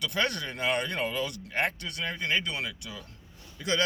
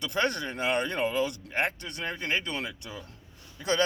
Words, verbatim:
the president, uh, you know, those actors and everything, they doing it to, because